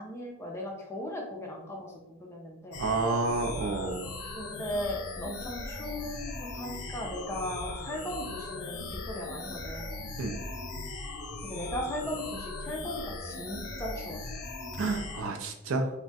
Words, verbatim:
아닐 거야. 내가 겨울에 거길 안 가봐서 모르겠는데. 아, 어. 근데 엄청 추우니까 내가 살던 도시는 빅토리아가 아니거든. 응. 근데 내가 살던 도시 캘거리가 진짜 추웠어. 아, 진짜?